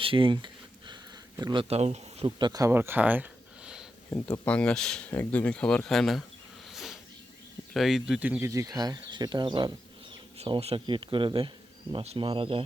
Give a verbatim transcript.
শিং এগুলো তাও টুকটাক খাবার খায়, কিন্তু পাঙ্গাস একদমই খাবার খায় না, প্রায় দুই তিন কেজি খায়, সেটা আবার সমস্যা ক্রিয়েট করে দেয়, মাছ মারা যায়।